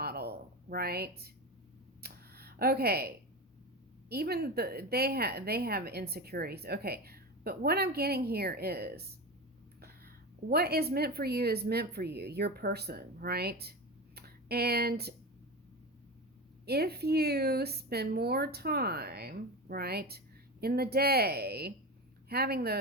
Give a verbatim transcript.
model, right? Okay. Even the, they have, they have insecurities. Okay. But what I'm getting here is what is meant for you is meant for you, your person, right? And if you spend more time, right, in the day having the